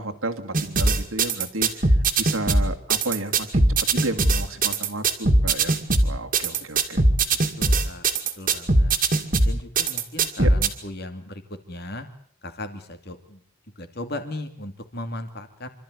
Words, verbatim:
hotel tempat tinggal gitu ya, berarti bisa apa ya, makin cepat juga ya memaksimalkan waktu Kak ya. Wah, oke oke oke. Betul, Kak, betul banget. Dan juga mungkin Ya, saranku yang berikutnya, Kakak bisa co juga coba nih untuk memanfaatkan